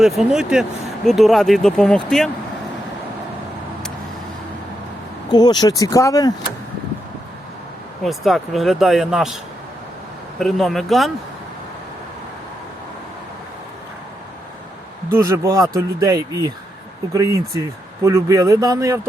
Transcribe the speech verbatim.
Телефонуйте, буду радий допомогти. Кого що цікаве, ось так виглядає наш Renault Megane. Дуже багато людей і українців полюбили даний авто.